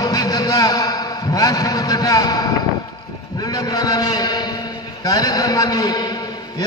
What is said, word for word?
ప్రత్యేకంగా రాష్ట్రమంతటా freedom run అనే కార్యక్రమాన్ని